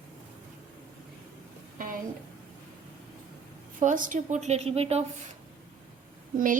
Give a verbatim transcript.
And first you put little bit of milk.